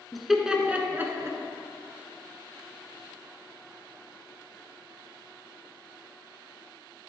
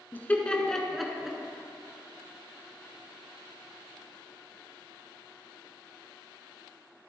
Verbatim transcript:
(no speech)